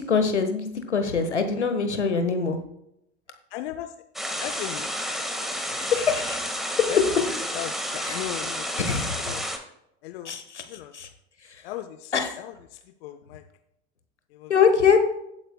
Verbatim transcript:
Cautious, be cautious. I did not mention your name. Oh. I never said. I said that, that, no, no, no. Hello, you know, that was a s- that was a slip of mic. It was You okay?